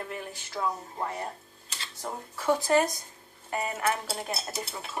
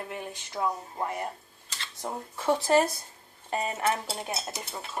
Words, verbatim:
really strong wire. Some cutters, um, I'm going to get a different cut.